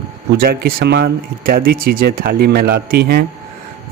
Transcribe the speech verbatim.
पूजा की सामान इत्यादि चीज़ें थाली में लाती हैं।